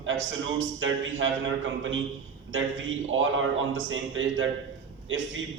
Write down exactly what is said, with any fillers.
absolutes that we have in our company, that we all are on the same page, that if we